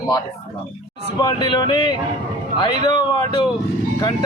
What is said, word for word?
మున్సిపాలిటీలోని ఐదో వార్డు కంట